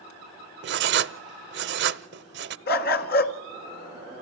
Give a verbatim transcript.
(no speech)